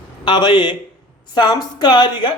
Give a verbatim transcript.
അവയെ സാംസ്കാരിക